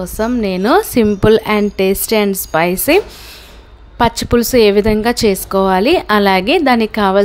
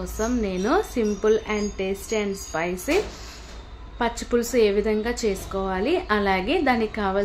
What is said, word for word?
కోసం నేను simple and tasty and spicy పచ్చి పులుసు ఏ విధంగా చేసుకోవాలి అలాగే దానికి కావాల్సిన